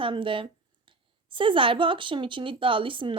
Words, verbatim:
hem de. Sezer bu akşam için iddialı isimler